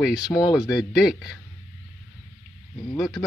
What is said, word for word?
way small as their dick. Look at